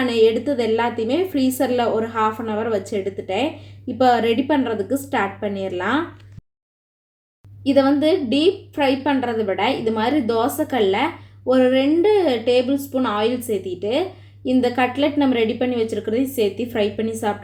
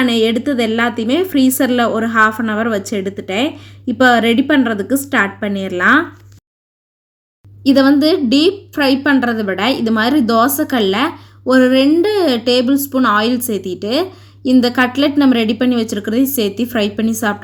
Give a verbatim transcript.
நான் எடுத்தது எல்லாத்தையுமே ஃப்ரீசரில் ஒரு ஹாஃப் அன் ஹவர் வச்சு எடுத்துட்டேன். இப்போ ரெடி பண்ணுறதுக்கு ஸ்டார்ட் பண்ணிடலாம். இதை வந்து டீப் ஃப்ரை பண்ணுறதை விட இது மாதிரி தோசைக்கல்லில் ஒரு ரெண்டு டேபிள் ஸ்பூன் ஆயில் சேர்த்திட்டு இந்த கட்லெட் நம்ம ரெடி பண்ணி வச்சுருக்கிறதையும் சேர்த்து ஃப்ரை பண்ணி சாப்பிட்டோம்